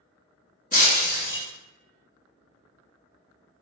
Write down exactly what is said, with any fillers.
(no speech)